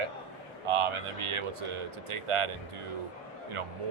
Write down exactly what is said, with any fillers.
um, and then be able to to take that and do, you know, more.